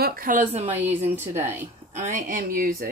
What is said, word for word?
What colours am I using today? I am using